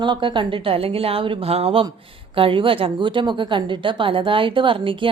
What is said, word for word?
ങ്ങളൊക്കെ കണ്ടിട്ട് അല്ലെങ്കിൽ ആ ഒരു ഭാവം കഴിവ് ചങ്കൂറ്റമൊക്കെ കണ്ടിട്ട് പലതായിട്ട് വർണ്ണിക്കുക